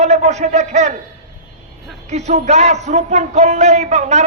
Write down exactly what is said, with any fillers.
বসে দেখেন কিছু গাছ রোপণ করলেই